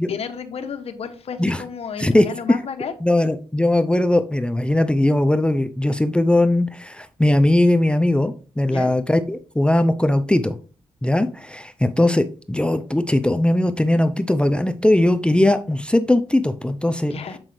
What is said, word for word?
Yo, ¿Tienes recuerdos de cuál fue así yo, como el sí, regalo más bacán? no, bueno, yo me acuerdo, mira, imagínate que yo me acuerdo que yo siempre con mi amiga y mi amigo en ¿Ya? la calle jugábamos con autitos, ¿ya? Entonces, yo, pucha, y todos mis amigos tenían autitos bacanes, esto, y yo quería un set de autitos, pues entonces ¿Ya?